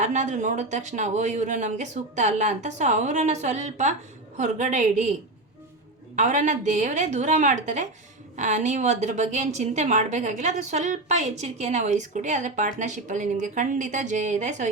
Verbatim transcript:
ಯಾರನ್ನಾದ್ರೂ ನೋಡಿದ ತಕ್ಷಣ ಓ ಇವರು ನಮಗೆ ಸೂಕ್ತ ಅಲ್ಲ ಅಂತ, ಸೊ ಅವರನ್ನು ಸ್ವಲ್ಪ ಹೊರಗಡೆ ಇಡಿ, ಅವರನ್ನು ದೇವರೇ ದೂರ ಮಾಡ್ತಾರೆ. ನೀವು ಅದ್ರ ಬಗ್ಗೆ ಏನು ಚಿಂತೆ ಮಾಡಬೇಕಾಗಿಲ್ಲ, ಅದು ಸ್ವಲ್ಪ ಎಚ್ಚರಿಕೆಯನ್ನು ವಹಿಸ್ಕೊಡಿ. ಆದರೆ ಪಾರ್ಟ್ನರ್ಶಿಪ್ಪಲ್ಲಿ ನಿಮಗೆ ಖಂಡಿತ ಜಯ ಇದೆ. ಸೊ